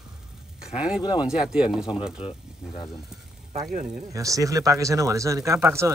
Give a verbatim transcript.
खानेकुरा भन्छ या त्यही भन्ने सम्राट र राजन पाक्यो भने हैन यो सेफले पाके छैन भनेछ अनि कहाँ पाक्छ